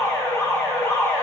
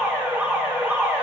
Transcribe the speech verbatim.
(no speech)